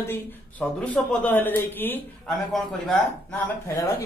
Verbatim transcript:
सदृश पद हेले जाई कि आमे कोन करबा ना आमे फेरार